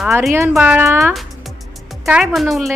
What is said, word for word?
आर्यन बाळा, काय बनवलंय?